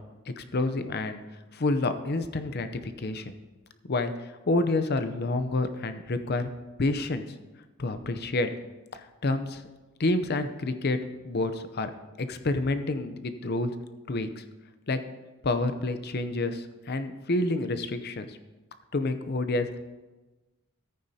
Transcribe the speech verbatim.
explosive, and full of instant gratification, while O D Is are longer and require patience to appreciate. Terms, teams and cricket boards are experimenting with rules tweaks like power play changes and fielding restrictions to make O D Is